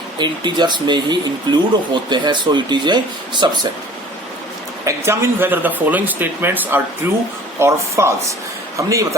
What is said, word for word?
Integers में ही include होते हैं, so it is a subset. Examine whether the following statements are true और false. हमने ये बताया